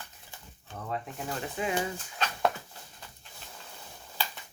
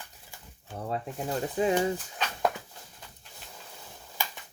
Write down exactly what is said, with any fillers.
Oh, I think I know what this is.